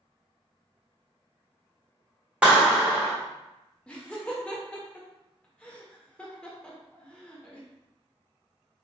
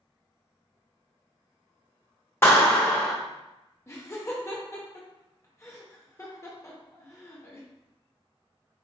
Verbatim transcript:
(no speech)